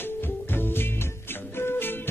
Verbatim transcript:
(no speech)